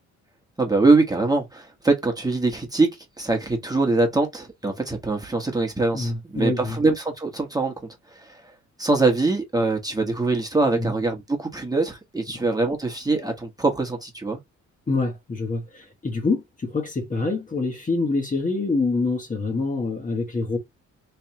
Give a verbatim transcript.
Ah bah, oui, oui, carrément. En fait, quand tu lis des critiques, ça crée toujours des attentes et en fait, ça peut influencer ton expérience, Mmh. mais Oui, je vois. parfois même sans to sans que tu t'en rendes compte. Sans avis, heu, tu vas découvrir l'histoire avec un Mmh. regard beaucoup plus neutre et tu vas vraiment te fier à ton propre ressenti, tu vois? Mouais, je vois et du coup, tu crois que c'est pareil pour les films ou les séries ou non, c'est vraiment, heu, avec les ro